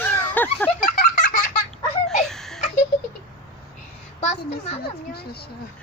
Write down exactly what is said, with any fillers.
Bastım adam ya.